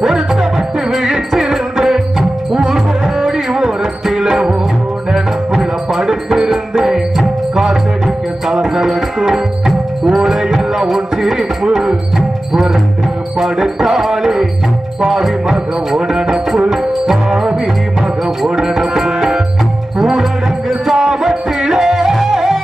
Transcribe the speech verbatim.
ஒருத்தப்பட்டு விழிச்சிருந்து ஊர்கோடி ஓரத்தில நினப்புல படுத்திருந்து காத்தடிக்க தளதளக்கும் ஓலையெல்லாம் உன் சிரிப்பு புரண்டு படுத்தாலே பாவி மக உணனப்பு பாவி மக உணனப்பு ஊரடங்கு சாபத்திலே